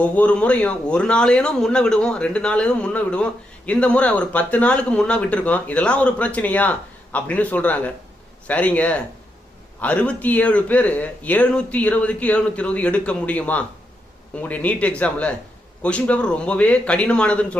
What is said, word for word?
ஒவ்வொரு முறையும் ஒரு நாளேனும் முன்ன விடுவோம், ரெண்டு நாளேனும் முன்ன விடுவோம். இந்த முறை ஒரு பத்து நாளுக்கு முன்னா விட்டுருக்கோம். இதெல்லாம் ஒரு பிரச்சனையா அப்படின்னு சொல்றாங்க. சரிங்க, அறுபத்தி ஏழு பேர் எழுநூத்தி இருபதுக்கு எழுநூத்தி இருபது எடுக்க முடியுமா? உங்களுடைய நீட் எக்ஸாம்ல கொஸ்டின் பேப்பர் ரொம்பவே கடினமானதுன்னு